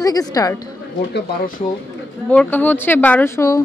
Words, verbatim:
থেকে স্টার্ট? বোরকা বারোশো। বোরকা হচ্ছে বারোশো।